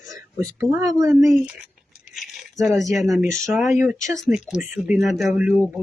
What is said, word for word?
ось плавлений. Зараз я намішаю, часнику сюди надавлю,